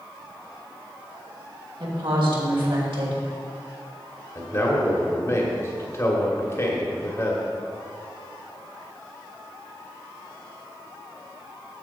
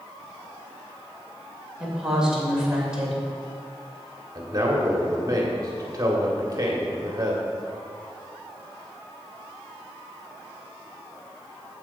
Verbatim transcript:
And paused and reflected. And now it remains to tell what became of the head.